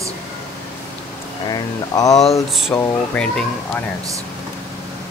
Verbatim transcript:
and also painting on it.